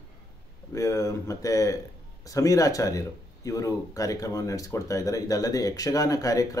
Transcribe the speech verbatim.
ಮತ್ತು ಸಮೀರಾಚಾರ್ಯರು ಇವರು ಕಾರ್ಯಕ್ರಮವನ್ನು ನಡೆಸಿಕೊಡ್ತಾ ಇದ್ದಾರೆ. ಇದಲ್ಲದೆ ಯಕ್ಷಗಾನ ಕಾರ್ಯಕ್ರಮ